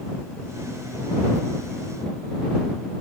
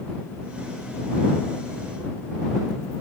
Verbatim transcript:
(no speech)